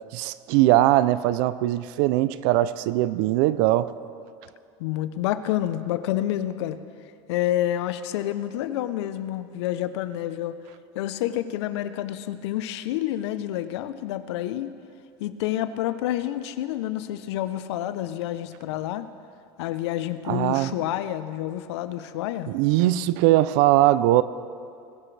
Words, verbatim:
esquiar, né? Fazer uma coisa diferente, cara. Acho que seria bem legal. Muito bacana, muito bacana mesmo, cara. É, eu acho que seria muito legal mesmo viajar pra neve. Eu, eu sei que aqui na América do Sul tem o Chile, né? De legal, que dá pra ir. E tem a própria Argentina, né? Não sei se tu já ouviu falar das viagens pra lá. A viagem pro ah, Ushuaia. Já ouviu falar do Ushuaia? Isso que eu ia falar agora.